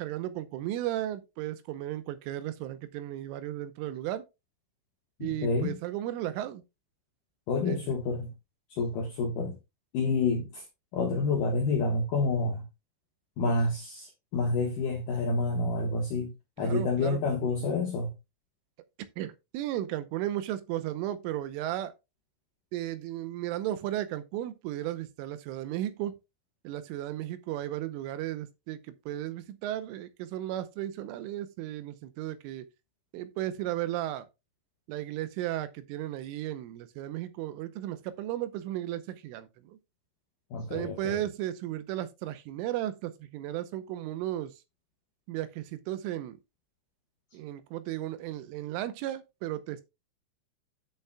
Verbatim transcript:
cargando con comida, puedes comer en cualquier restaurante que tienen ahí varios dentro del lugar y Ok. pues algo muy relajado. Oye, Eh, súper, súper, súper. Y otros lugares, digamos, como más, más de fiestas, hermano, o algo así. Allí claro, también en claro. Cancún se ve eso. Sí, en Cancún hay muchas cosas, ¿no? Pero ya eh, di- mirando fuera de Cancún, pudieras visitar la Ciudad de México. En la Ciudad de México hay varios lugares este, que puedes visitar eh, que son más tradicionales, eh, en el sentido de que eh, puedes ir a ver la, la iglesia que tienen ahí en la Ciudad de México. Ahorita se me escapa el nombre, pero es una iglesia gigante, ¿no? Ok, También ok. puedes eh, subirte a las trajineras. Las trajineras son como unos viajecitos en, en ¿cómo te digo? En, en lancha, pero te